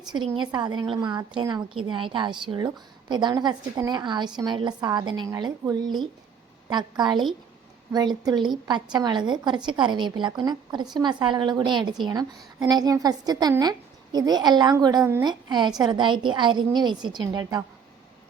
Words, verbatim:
ചുരുങ്ങിയ സാധനങ്ങൾ മാത്രമേ നമുക്ക് ഇതിനായിട്ട് ആവശ്യമുള്ളൂ. അപ്പോൾ ഇതാണ് ഫസ്റ്റ് തന്നെ ആവശ്യമായിട്ടുള്ള സാധനങ്ങൾ. ഉള്ളി, തക്കാളി, വെളുത്തുള്ളി, പച്ചമുളക്, കുറച്ച് കറിവേപ്പില, പിന്നെ കുറച്ച് മസാലകൾ കൂടി ആഡ് ചെയ്യണം. അതിനായിട്ട് ഞാൻ ഫസ്റ്റ് തന്നെ ഇത് എല്ലാം കൂടെ ഒന്ന് ചെറുതായിട്ട് അരിഞ്ഞ് വെച്ചിട്ടുണ്ട് കേട്ടോ.